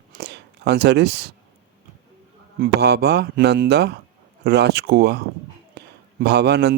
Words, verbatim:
Answer is Bhaba Nanda Rajkua. Bhaba Nanda